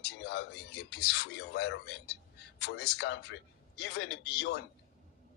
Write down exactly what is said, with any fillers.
continue having a peaceful environment for this country, even beyond